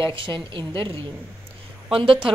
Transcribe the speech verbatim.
reaction in the ring. On the